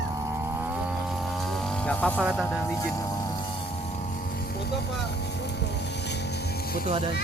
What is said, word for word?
Gak apa-apa kata dengan izin memang. Foto apa? Foto. Foto ada.